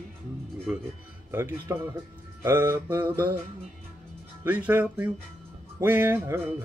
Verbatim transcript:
Lucky star up above, please help me win her love.